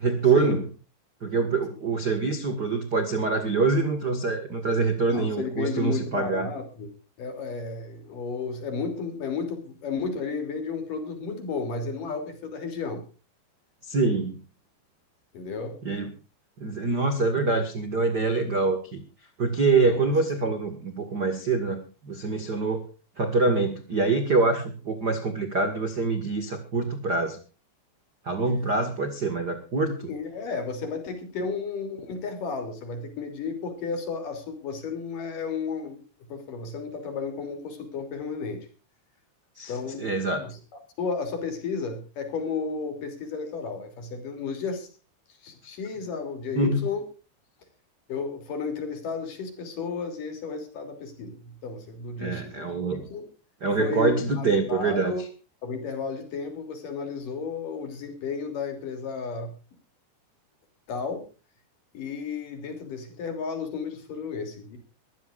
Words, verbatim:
retorno, porque o, o serviço, o produto pode ser maravilhoso e não, trouxer, não trazer retorno não, nenhum, o custo não se pagar. É, é, ou é muito, é muito, é muito, ele vende um produto muito bom, mas ele não é o perfil da região. Sim. Entendeu? E aí, nossa, é verdade, você me deu uma ideia legal aqui. Porque quando você falou um pouco mais cedo, né, você mencionou faturamento. E aí que eu acho um pouco mais complicado de você medir isso a curto prazo. A longo prazo pode ser, mas a curto... É, você vai ter que ter um intervalo, você vai ter que medir, porque a sua, a sua, você não é um... Você não está trabalhando como um consultor permanente. Então, é, exato. A sua, a sua pesquisa é como pesquisa eleitoral. Vai fazer nos dias X ao dia Y, hum. eu, foram entrevistados X pessoas e esse é o resultado da pesquisa. Então, você, do dia é, X é um, Y, é um recorte do tempo, é verdade. Ao intervalo de tempo, você analisou o desempenho da empresa tal e dentro desse intervalo os números foram esses.